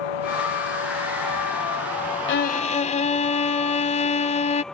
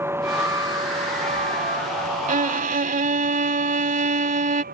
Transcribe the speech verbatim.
(no speech)